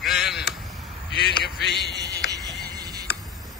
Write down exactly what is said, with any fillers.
in your feet.